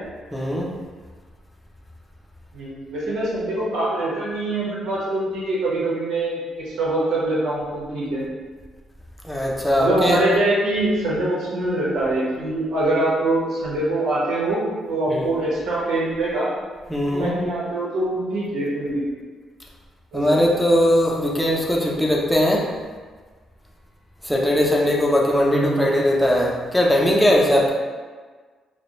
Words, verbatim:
हम्म। हम्म, वैसे मैं संडे को काम रहता नहीं है, बट बात ये होती है कि कभी कभी मैं एक्स्ट्रा वर्क कर लेता हूँ तो ठीक है। अच्छा मतलब आपके। हमारे क्या है कि संडे ऑप्शनल रहता है कि अगर आप संडे को आते हो तो आपको एक्स्ट्रा पे मिलेगा, और हम्म। नहीं आते हो तो ठीक है, कोई दिक्कत नहीं। हमारे तो वीकेंड्स को छुट्टी रखते हैं, सैटरडे संडे को, बाकी मंडे टू फ्राइडे रहता है। क्या टाइमिंग क्या है वैसे आपका?